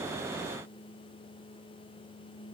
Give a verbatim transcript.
(no speech)